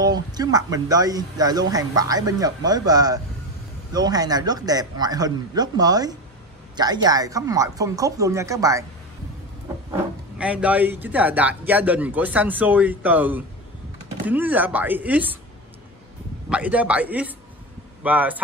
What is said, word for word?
Trước mặt mình đây là lô hàng vải bên Nhật mới về. Lô hàng này rất đẹp, ngoại hình rất mới, trải dài khắp mọi phân khúc luôn nha các bạn. Ngay đây chính là đại gia đình của Sansui từ chín không bảy X, bảy không bảy X và